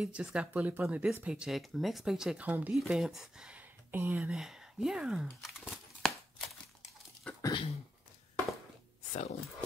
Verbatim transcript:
Just got fully funded this paycheck. Next paycheck, home defense. And yeah. So